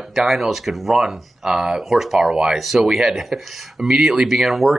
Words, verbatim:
dynos could run uh, horsepower-wise. So we had immediately began working